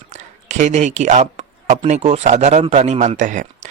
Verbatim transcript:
खेद है कि आप अपने को साधारण प्राणी मानते हैं।